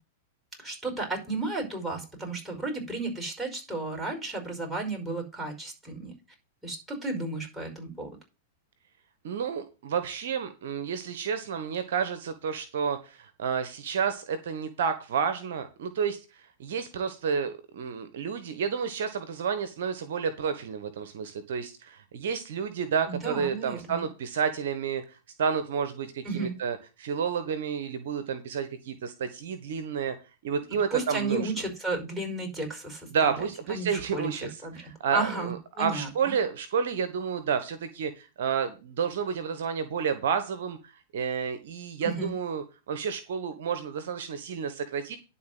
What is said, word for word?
Что-то отнимают у вас? Потому что вроде принято считать, что раньше образование было качественнее. То есть что ты думаешь по этому поводу? Ну, вообще, м, если честно, мне кажется то, что, а, сейчас это не так важно. Ну, то есть, есть просто, м, люди я думаю, сейчас образование становится более профильным в этом смысле. То есть, есть люди, да, Да, которые там наверное. станут писателями, станут, может быть, Мгм. какими-то филологами или будут там писать какие-то статьи длинные, и вот им это Пусть там они нужно. учатся длинные тексты Да, составлять, пусть а пусть они в они школе щас учатся. подряд. А, э, Ага, а в понятно. школе в школе, я думаю, да, всё-таки, а, должно быть образование более базовым. Э, и я Мгм. думаю, вообще школу можно достаточно сильно сократить.